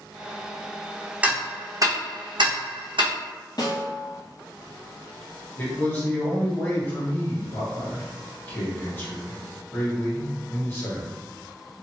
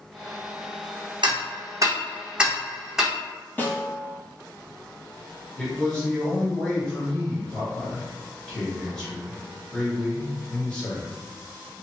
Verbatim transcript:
"It was the only way for me, Papa," Kate answered bravely, and he said,